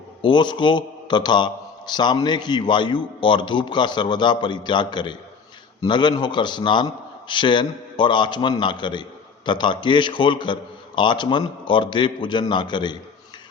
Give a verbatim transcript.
ओस को तथा सामने की वायु और धूप का सर्वदा परित्याग करे। नग्न होकर स्नान, शयन और आचमन ना करे तथा केश खोलकर आचमन और देव पूजन ना करे।